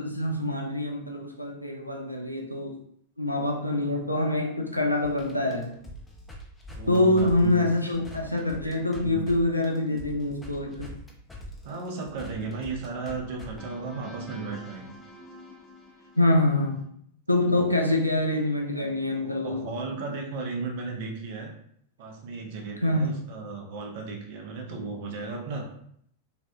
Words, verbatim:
संभाल रही है, मतलब उसका देखभाल कर रही है, तो माँ बाप तो नहीं है तो हमें कुछ करना तो बनता है। तो हम ऐसा ऐसा करते हैं, तो गिफ्ट वगैरह भी दे देंगे उसको। हाँ वो सब कर देंगे भाई, ये सारा जो खर्चा होगा हम आपस में डिवाइड करेंगे। हाँ हाँ, तो तो कैसे क्या अरेंजमेंट करनी है मतलब? हॉल का देखो अरेंजमेंट मैंने देख लिया है, पास में एक जगह पे है, हॉल का देख लिया मैंने, तो वो हो जाएगा अपना।